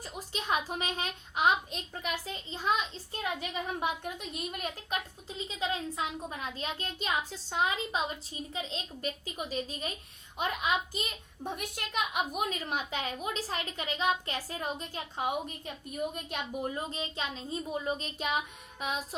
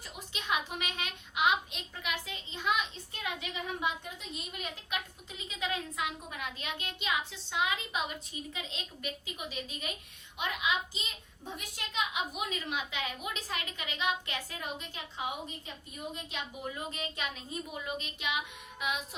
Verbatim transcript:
उसके हाथों में है। आप एक प्रकार से यहाँ इसके राज्य अगर हम बात करें तो यही वाली आती है, कठपुतली की तरह इंसान को बना दिया गया कि आपसे सारी पावर छीनकर एक व्यक्ति को दे दी गई और आपकी भविष्य का अब वो निर्माता है, वो डिसाइड करेगा आप कैसे रहोगे, क्या खाओगे, क्या पियोगे, क्या बोलोगे, क्या नहीं बोलोगे, क्या आ,